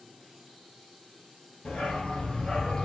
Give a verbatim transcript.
(no speech)